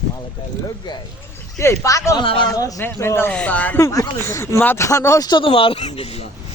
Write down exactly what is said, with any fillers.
মাথা নষ্ট তোমার।